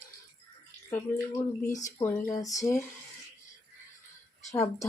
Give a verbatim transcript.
লেবুর বীজ পড়ে গেছে, সাবধান।